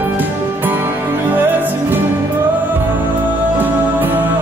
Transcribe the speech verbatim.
(no speech)